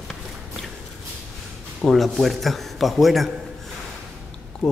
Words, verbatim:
con la puerta para afuera.